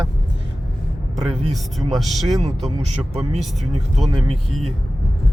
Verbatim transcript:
привіз цю машину, тому що по місцю ніхто не міг її